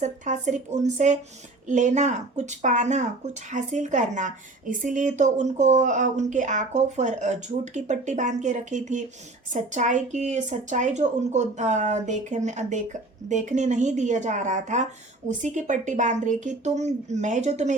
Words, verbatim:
मकसद था सिर्फ उनसे लेना, कुछ पाना, कुछ हासिल करना, इसीलिए तो उनको उनके आंखों पर झूठ की पट्टी बांध के रखी थी। सच्चाई की सच्चाई जो उनको देखने देख देखने नहीं दिया जा रहा था, उसी की पट्टी बांध रही कि तुम मैं जो तुम्हें